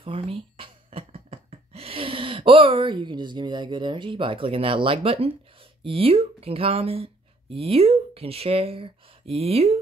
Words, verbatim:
for me. Or you can just give me that good energy by clicking that like button. You can comment. You can share. You